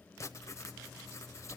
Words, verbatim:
(no speech)